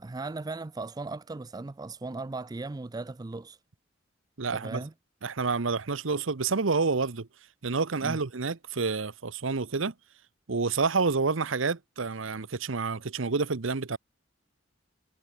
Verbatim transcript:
احنا قعدنا فعلا في اسوان اكتر، بس قعدنا في اسوان اربع ايام وثلاثه في الاقصر. لا انت احنا بس، فاهم. احنا ما ما رحناش الاقصر بسببه هو برضه، لان هو كان اهله هناك في في اسوان وكده. وصراحه هو زورنا حاجات ما ما كانتش ما كانتش موجوده في البلان بتاع